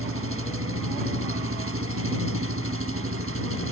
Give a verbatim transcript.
(no speech)